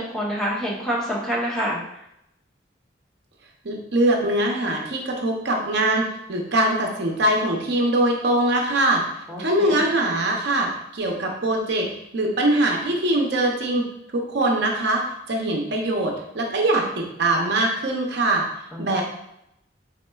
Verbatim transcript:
ผลนะคะเห็นความสำคัญนะคะเลือกเนื้อหาที่กระทบกับงานหรือการตัดสินใจของทีมโดยตรงอะค่ะถ้าเนื้อหาค่ะเกี่ยวกับโปรเจกต์หรือปัญหาที่ทีมเจอจริงทุกคนนะคะจะเห็นประโยชน์แล้วก็อยากติดตามมากขึ้นค่ะแบบ